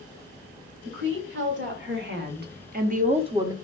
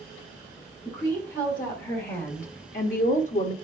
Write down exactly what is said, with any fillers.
The queen held out her hand, and the old woman